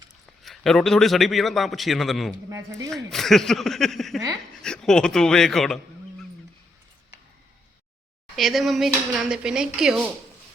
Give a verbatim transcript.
ਇਹ ਰੋਟੀ ਥੋੜੀ ਸੜੀ ਪਈ ਹੈ ਨਾ ਤਾਂ ਪੁੱਛੀ ਇਹਨਾਂ ਤੈਨੂੰ ਮੈਂ ਸੜੀ ਹੋਈ ਹੈ ਉਹ ਤੂੰ ਵੇਖ ਹੁਣ ਇਹਦੇ ਮੰਮੀ ਜੀ ਬਣਾਉਂਦੇ ਪਏ ਨੇ ਘਿਓ